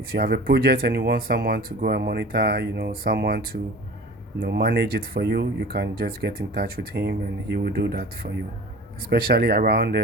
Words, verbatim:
If you have a project and you want someone to go and monitor, you know, someone to, you know, manage it for you, you can just get in touch with him and he will do that for you, especially around the